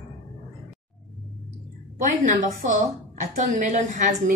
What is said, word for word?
Point number four, a thorn melon has many